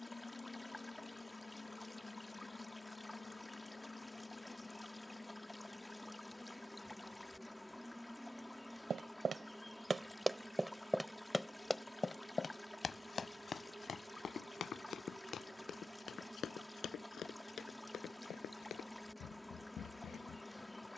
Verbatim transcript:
(no speech)